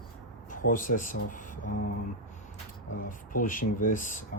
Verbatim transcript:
process of, um, of polishing this.